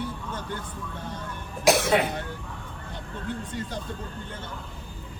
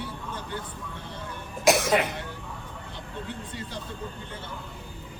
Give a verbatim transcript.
People see something